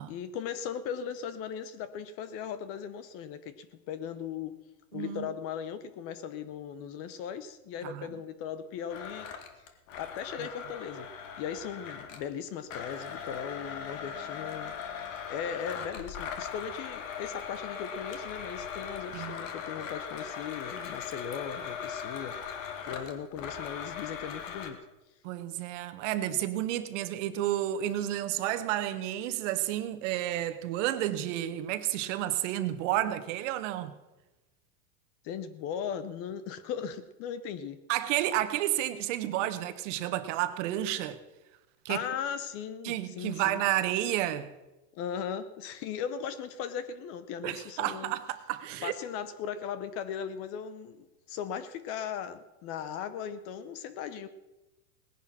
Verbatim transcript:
E começando pelos Lençóis Maranhenses, dá pra gente fazer a Rota das Emoções, né? Que é tipo pegando o hum. litoral do Maranhão, que começa ali no, nos Lençóis, e aí ah. vai pegando o litoral do Piauí até chegar em Fortaleza. E aí são belíssimas praias, o litoral nordestino é, é belíssimo. Principalmente essa parte aqui que eu conheço, né? Mas tem umas outras também que eu tenho vontade de conhecer, Maceió, João Pessoa, que eu ainda não conheço, mas dizem que é muito bonito. Pois é, é, deve ser bonito mesmo. E, tu, e nos Lençóis Maranhenses, assim, é, tu anda de, como é que se chama, sandboard aquele ou não? Sandboard? Não, não entendi. Aquele, aquele sandboard, né, que se chama aquela prancha que, ah, sim, que, sim, que sim. vai na areia. Aham, uhum. Sim, eu não gosto muito de fazer aquilo não, tem amigos que são fascinados por aquela brincadeira ali, mas eu sou mais de ficar na água, então sentadinho.